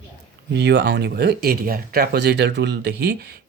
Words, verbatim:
यो आउने भयो एरिया ट्रापेजोइडल रुलदेखि